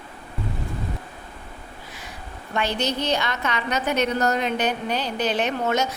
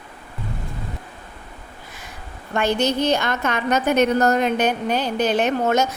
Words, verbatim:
വൈദേഹി ആ കാറിനകത്ത് ഇരുന്നത് കൊണ്ട് തന്നെ എൻ്റെ ഇളയ മോള്